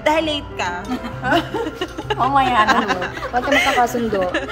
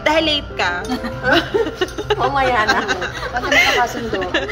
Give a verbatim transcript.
Dahil late ka. Mamaya na. Pati makakasundo.